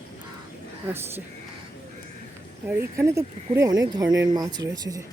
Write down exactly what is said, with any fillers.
আসছে। আর এখানে তো পুকুরে অনেক ধরনের মাছ রয়েছে যে